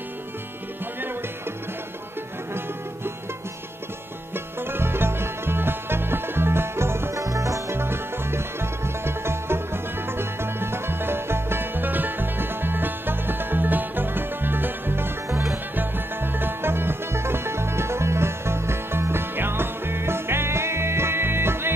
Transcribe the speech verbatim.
(no speech)